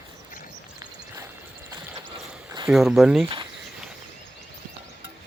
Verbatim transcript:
Pure bunny.